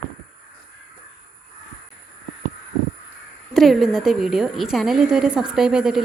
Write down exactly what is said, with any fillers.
ഇത്രയേ ഉള്ളൂ ഇന്നത്തെ വീഡിയോ. ഈ ചാനൽ ഇതുവരെ സബ്സ്ക്രൈബ് ചെയ്തിട്ടില്ല